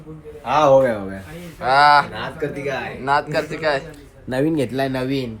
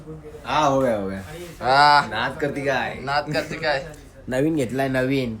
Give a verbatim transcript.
हा हो गया हो गया. हा नाद करती काय नाद करते काय नवीन घेतलाय नवीन